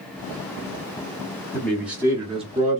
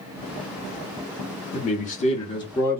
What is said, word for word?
It may be stated as broadly